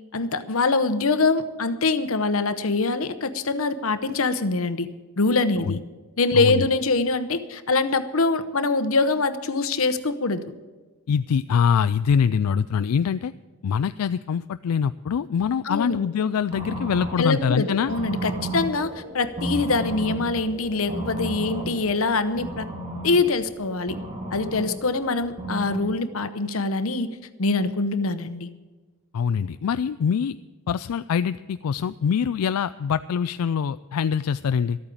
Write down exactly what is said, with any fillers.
అంత వాళ్ళ ఉద్యోగం అంతే ఇంక వాళ్ళలా చెయ్యాలి. ఖచ్చితంగా అది పాటించాల్సిందేనండి రూలనేది. అవును. నేను లేదు, అవునండి. నేను చేయను అంటే అలాంటప్పుడు మన ఉద్యోగం అది చూజ్ చేసుకోకూడదు. ఇది ఆ! ఇదేనండి నేనడుగుతున్నాను. ఏంటంటే, మనకి అది కంఫర్ట్ లేనప్పుడు, మనం అలాంటి అవును. ఉద్యోగాల దగ్గరికి వెళ్ళకూడదంటారు. వెళ్ళకూడదు. అంతేనా? అవునండి. ఖచ్చితంగా ప్రతీది దాని నియమాలేంటి, లేకపోతే ఏంటి, ఎలా అన్నీ ప్రతీది తెలుసుకోవాలి. అది తెలుసుకొని మనం ఆ రూల్‌ని పాటించాలని నేననుకుంటున్నానండి. అవునండి. మరి మీ పర్సనల్ ఐడెంటిటీ కోసం మీరు ఎలా బట్టల విషయంలో హ్యాండిల్ చేస్తారండి?